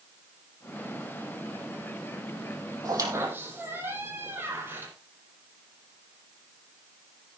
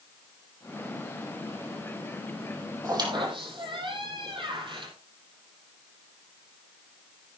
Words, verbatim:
(no speech)